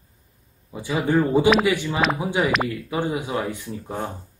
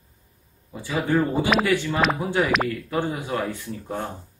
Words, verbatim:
어, 제가 늘 오던 데지만 혼자 여기 떨어져서 와 있으니까